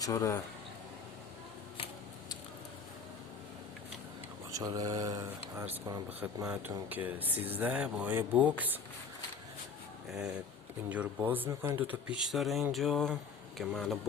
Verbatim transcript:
Qochora Qochora عرض کنم به خدمتتون که سیزده با بوکس اینجا رو باز میکنید. دو تا پیچ داره اینجا که من الان